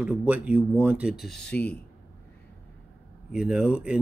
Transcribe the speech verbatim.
of what you wanted to see, you know, and